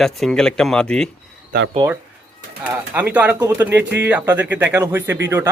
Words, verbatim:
একটা সিঙ্গেল একটা মাদি। তারপর আমি তো আরো কবুতর নিয়েছি, আপনাদেরকে দেখানো হয়েছে ভিডিওটা,